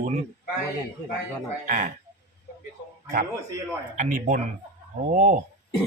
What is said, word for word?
ศูนย์บ่เน้นคือกันเท่านั้นอ่าครับอันนี้บนโอ้